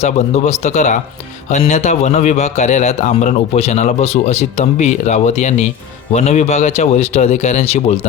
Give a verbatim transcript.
चा बंदोबस्त करा, अन्यथा वन विभाग कार्यालयात आमरण उपोषणाला बसू, अशी तंबी रावत यांनी वन विभागाच्या वरिष्ठ अधिकाऱ्यांशी बोलताना